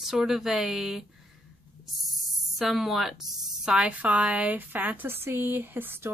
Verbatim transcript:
sort of a somewhat sci-fi fantasy historical